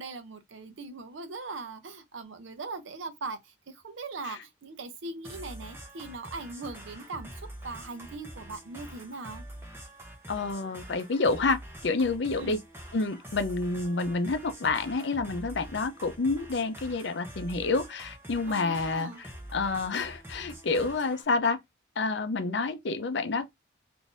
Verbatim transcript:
Đây là một cái tình huống mà rất là, ờ, mọi người rất là dễ gặp phải. Thế không biết là những cái suy nghĩ này này thì nó ảnh hưởng đến cảm xúc và hành vi của bạn như thế nào? Ờ, vậy ví dụ ha, kiểu như, ví dụ đi, ừm, mình mình mình thích một bạn á, ý là mình với bạn đó cũng đang cái giai đoạn là tìm hiểu, nhưng mà, À! ờ, kiểu, ơ, sao ta, ờ, mình nói chuyện với bạn đó